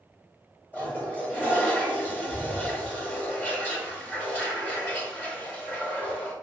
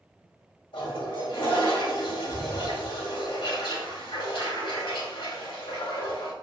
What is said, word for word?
(no speech)